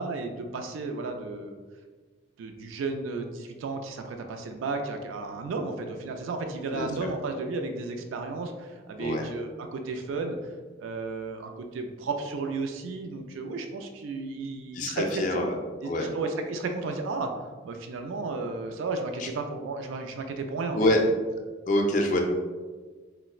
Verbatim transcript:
et de passer, voilà, de de du jeune de dix-huit ans qui s'apprête à passer le bac à à un homme, en fait, au final. C'est ça, en fait, il verrait Bien un homme sûr. en face de lui avec des expériences, avec, Ouais. heu, un côté fun, heu, un côté propre sur lui aussi, donc heu, oui, je pense qu'il Il il serait serait fier, fier. heu, Il il ouais. ouais, il serait il serait content, il dirait: «Ah, bah, finalement, heu, ça va, je m'inquiétais pas pour je m'in je m'inquiétais pour rien», en fait. Ouais, OK, je vois